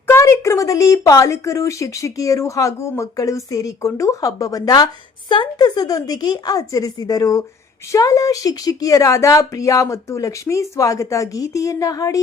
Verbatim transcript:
ಕಾರ್ಯಕ್ರಮದಲ್ಲಿ ಪಾಲಕರು, ಶಿಕ್ಷಕಿಯರು ಹಾಗೂ ಮಕ್ಕಳು ಸೇರಿಕೊಂಡು ಹಬ್ಬವನ್ನ ಸಂತಸದೊಂದಿಗೆ ಆಚರಿಸಿದರು. ಶಾಲಾ ಶಿಕ್ಷಕಿಯರಾದ ಪ್ರಿಯಾ ಮತ್ತು ಲಕ್ಷ್ಮಿ ಸ್ವಾಗತ ಗೀತೆಯನ್ನ ಹಾಡಿ